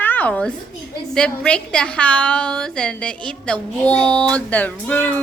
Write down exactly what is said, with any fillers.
house. They break the house and they eat the wall, the roof.